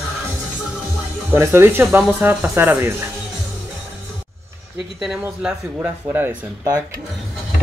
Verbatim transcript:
Con esto dicho, vamos a pasar a abrirla. Y aquí tenemos la figura fuera de su empaque.